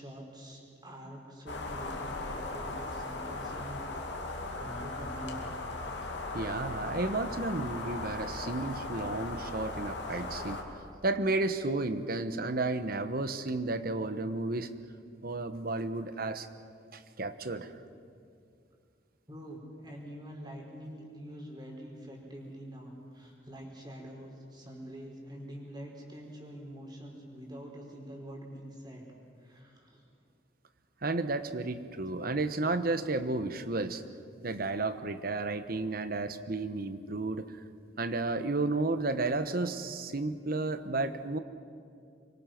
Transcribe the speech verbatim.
shots are Yeah, I watched a movie where a single long shot in a fight scene that made it so intense, and I never seen that in older movies or Bollywood as captured. True, and even lightning is used very effectively now. Like shadows, sun rays, and dim lights can show emotions without a single word being said. And that's very true. And it's not just about visuals. The dialogue writ- writing and has been improved. And uh, you know the dialogues are simpler but more